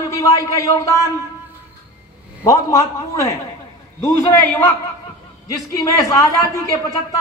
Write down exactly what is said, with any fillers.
By का योगदान बहुत महत्वपूर्ण है। दूसरे युवक जिसकी मैं इस आजादी के पचहत्तर